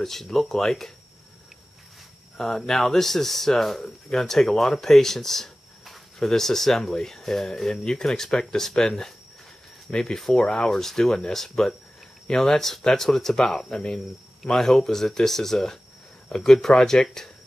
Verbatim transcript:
it should look like. Uh, now this is uh, going to take a lot of patience for this assembly, uh, and you can expect to spend maybe four hours doing this, but you know that's that's what it's about. I mean, my hope is that this is a, a good project